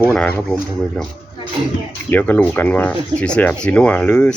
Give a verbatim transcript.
โอ้หนาครับผมผมไม่รู้เดี๋ยวก็รู้กันว่าสีแสบสีนัวหรือ